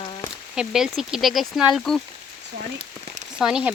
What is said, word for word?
Hebbel sikkide guys, ನಾಲ್ಕು. Swani. Swani